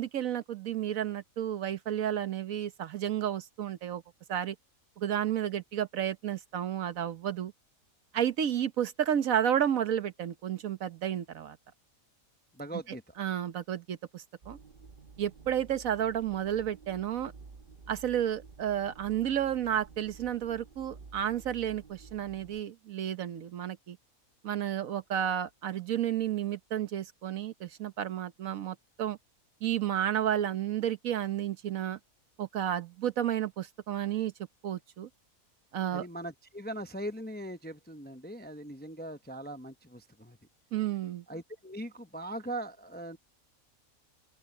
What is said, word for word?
ముందుకెళ్ళిన కొద్దీ మీరన్నట్టు వైఫల్యాలనేవి సహజంగా వస్తూ ఉంటాయి. ఒక్కొక్కసారి ఒక దాని మీద గట్టిగా ప్రయత్నిస్తాము. అదవ్వదు. అయితే ఈ పుస్తకం చదవడం మొదలుపెట్టాను కొంచెం పెద్దయిన తర్వాత. అంటే 'భగవద్గీత.' ఆ! భగవద్గీత పుస్తకం. ఎప్పుడైతే చదవడం మొదలుపెట్టానో అసలు ఆహ్, అందులో నాకు తెలిసినంత వరకు ఆన్సర్ లేని క్వెషన్ అనేది లేదండి. మనకి మన ఒక అర్జునుడిని నిమిత్తం చేసుకొని కృష్ణ పరమాత్మ మొత్తం ఈ మానవాళందరికీ అందించిన ఒక అద్భుతమైన పుస్తకం అని చెప్పుకోవచ్చు. ఆహ్, అది మన జీవన శైలిని చెబుతుందండి. అది నిజంగా చాలా మంచి పుస్తకం అది. హ్మ్. అయితే మీకు బాగా ఆహ్